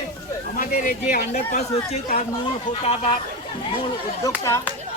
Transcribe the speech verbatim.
আমাদের এই যে আন্ডারপাস হচ্ছে তার মূল হোতা বা মূল উদ্যোক্তা